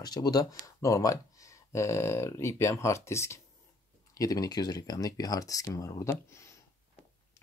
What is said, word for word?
parça. Bu da normal e, R P M hard disk. yedi bin iki yüz R P M'lik bir hard diskim var burada.